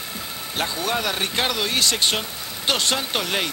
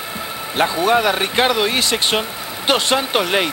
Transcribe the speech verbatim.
La jugada, Ricardo Isaacson, Dos Santos Leite.